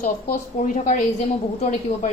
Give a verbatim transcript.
অফকোৰ্স পঢ়ি থকাৰ এই যে মই বহুতৰ দেখিব পাৰি